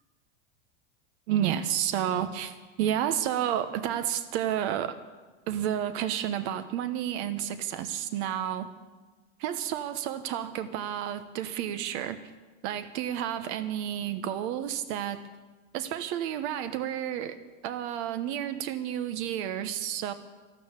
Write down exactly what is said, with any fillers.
Yes. So yeah, so that's the the question about money and success. Now, let's also talk about the future. Like, do you have any goals that, especially right, we're uh, near to New Year's, so